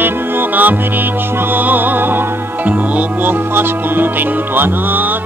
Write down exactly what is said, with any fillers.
capriccio, tu può far scontento a nadie.